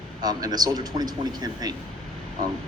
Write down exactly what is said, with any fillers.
um, in the Soldier twenty twenty campaign. Um,